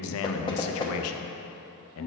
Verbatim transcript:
examine the situation and